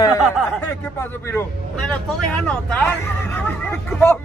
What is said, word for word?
¿Qué pasó, Piro? ¿Me lo puedes anotar? ¿Cómo?